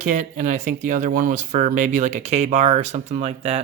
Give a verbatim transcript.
kit, and I think the other one was for maybe like a K-bar or something like that.